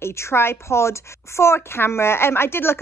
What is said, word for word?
a tripod for a camera. Um, I did look